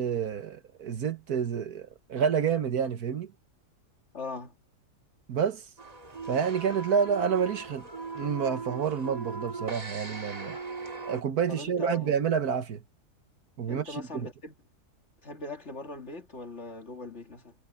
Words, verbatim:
الزيت غلى جامد يعني، فاهمني؟ اه. بس فيعني كانت، لا لا انا ماليش خ... م- في حوار المطبخ ده بصراحه يعني. ما ما كوبايه طب الشاي انت الواحد بيعملها بالعافيه انت وبيمشي مثلا الدنيا. بتحب بتحب الاكل بره البيت ولا جوه البيت مثلا؟